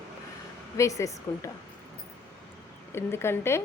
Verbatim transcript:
వేసేసుకుంటా. ఎందుకంటే